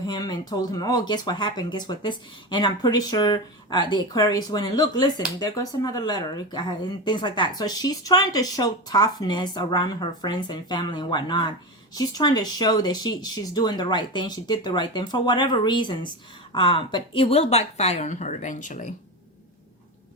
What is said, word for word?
him and told him, oh, guess what happened? Guess what this? And I'm pretty sure uh, the Aquarius went and look, listen, there goes another letter uh, and things like that. So she's trying to show toughness around her friends and family and whatnot. She's trying to show that she she's doing the right thing. She did the right thing for whatever reasons. Uh, but it will backfire on her eventually.